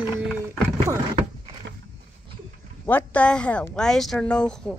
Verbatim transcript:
What the hell? Why is there no hole?